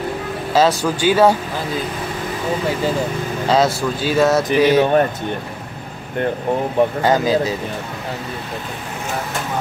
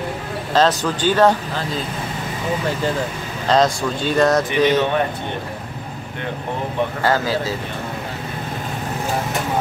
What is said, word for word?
ਇਹ ਸੂਜੀ ਦਾ ਹਾਂਜੀ ਉਹ ਮੈਦੇ ਦਾ ਇਹ ਸੂਜੀ ਦਾ ਤੇ ਤੇ ਉਹ ਬਗਰ ਇਹ ਮੈਦੇ ਦਾ